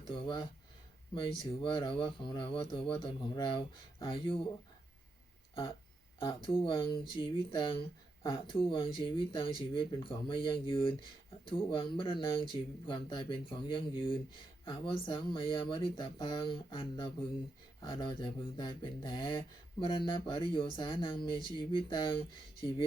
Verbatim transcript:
ตัวว่าไม่ถือว่าเราว่าของเราว่าตัวว่าตนของเราอายุอะอะทุวังชีวิตังอะทุวังชีวิตังชีวิตเป็นของไม่ยั่งยืนอะทุวังมรณังชีวิตความตายเป็นของยั่งยืนอาวสังมายามริตาพังอันเราพึงเราจะพึงตายเป็นแท้มรณะปริโยสานังเมชีวิตังชีวิต